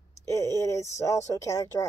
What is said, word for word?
It, it is also characterized